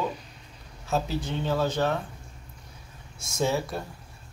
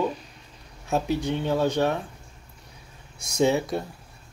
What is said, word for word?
Rapidinho ela já seca.